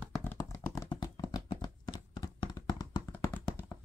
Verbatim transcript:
(no speech)